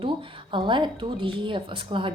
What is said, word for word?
Але тут є в складі